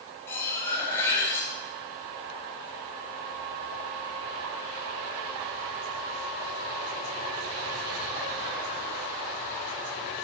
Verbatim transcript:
(no speech)